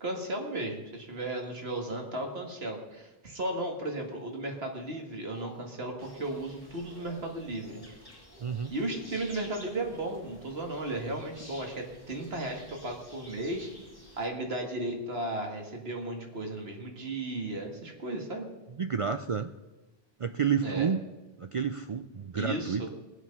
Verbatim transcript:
Cancelo mesmo. Se eu estiver, não estiver usando, tal, eu cancelo. Só não, por exemplo, o do Mercado Livre eu não cancelo porque eu uso tudo do Mercado Livre. Uhum. E o stream do Mercado Livre é bom, não tô zoando não, ele é realmente bom. Acho que é trinta reais que eu pago por mês. Aí me dá direito a receber um monte de coisa no mesmo dia, essas coisas, sabe? De graça, é? Aquele full, é. aquele full gratuito. Isso.